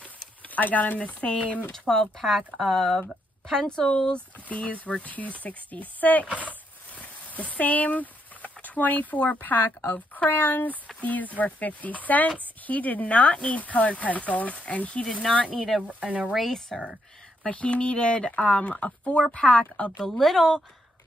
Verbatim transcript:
I got him the same twelve pack of pencils. These were two sixty-six. The same twenty-four pack of crayons. These were fifty cents. He did not need colored pencils, and he did not need a, an eraser, but he needed um, a four pack of the little